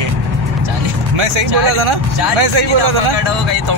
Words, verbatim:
मैं सही बोला था ना मैं सही बोला था ना